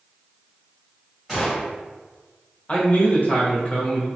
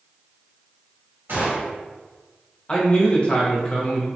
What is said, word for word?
I knew the time would come when